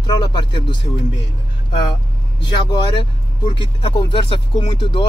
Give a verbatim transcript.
controla a partir do seu e-mail. Uh, já agora, porque a conversa ficou muito doce,